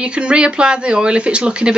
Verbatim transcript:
You can reapply the oil if it's looking a bit